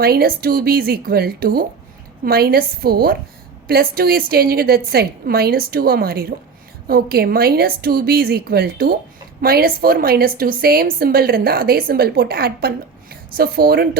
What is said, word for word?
minus two b is equal to minus four plus two is changing that side minus two ah மாறிரும். Okay, minus two b is equal to minus four minus two same symbol இருந்தா அதே symbol போட்டு add பண்ணணும். So four and